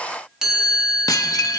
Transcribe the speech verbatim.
(no speech)